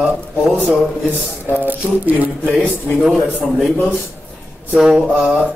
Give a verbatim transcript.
Uh, also, this uh, should be replaced. We know that from labels. So. Uh,